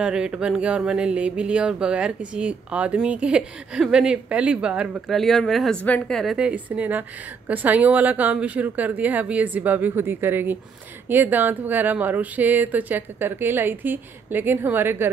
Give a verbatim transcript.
Rate बन गया और मैंने ले भी लिया और बगैर किसी आदमी के मैंने पहली बार बकरा लिया। और मेरे हस्बैंड कह रहे थे इसने ना कसाईयों वाला काम भी शुरू कर दिया है, अब ये ज़िबा भी खुद ही करेगी। ये दांत वगैरह मारूशे तो चेक करके ही लाई थी, लेकिन हमारे घर